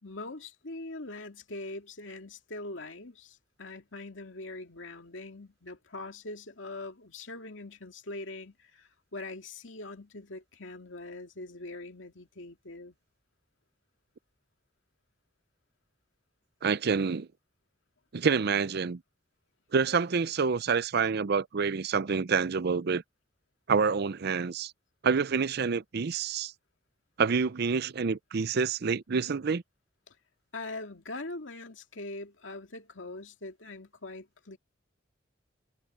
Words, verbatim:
Mostly landscapes and still lifes. I find them very grounding. The process of observing and translating what I see onto the canvas is very meditative. I can I can imagine. There's something so satisfying about creating something tangible with our own hands. Have you finished any piece? Have you finished any pieces late recently? I've got a landscape of the coast that I'm quite pleased.